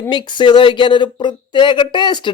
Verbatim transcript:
Mix ചെയ്ത് കഴിക്കാൻ ഒരു പ്രത്യേക ടേസ്റ്റ്.